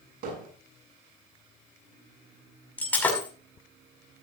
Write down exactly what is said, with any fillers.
(no speech)